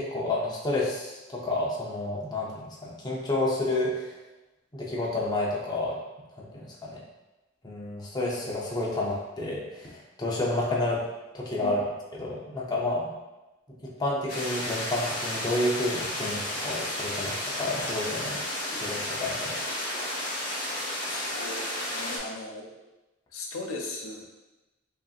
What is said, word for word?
結構あのストレスとか、その、なんていうんですかね、緊張する出来事の前とかは、なんていうんですかね、うん、ストレスがすごい溜まって、どうしようもなくなる時があるんですけど、なんかまあ、一般的に、一般的にどういうふうに筋肉をするかなとか、すごいね、すごいとかね。そうですね、あの、ストレス